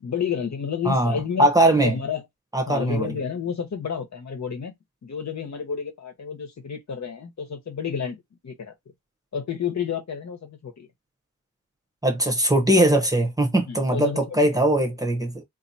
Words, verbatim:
बड़ी ग्रंथि मतलब इस साइज हाँ में आकार जो में, हमारा हाँ आकार में लीवर बड़ी। जो है ना वो सबसे बड़ा होता है हमारी बॉडी में। जो जो भी हमारी बॉडी के पार्ट है वो जो सिक्रीट कर रहे हैं, तो सबसे बड़ी ग्लैंड ये कहलाती है। और पिट्यूटरी जो आप कह रहे हैं ना वो सबसे छोटी है। अच्छा छोटी है सबसे तो हम्म वो मतलब सबसे तुक्का छोटी ही है। था वो एक तरीके से।